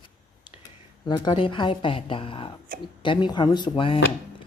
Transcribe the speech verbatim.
แล้วก็ได้ไพ่แปดดาบแกมีความรู้สึกว่า